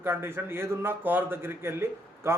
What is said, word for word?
condition ఏదున్నా car దగ్గరికి వెళ్ళి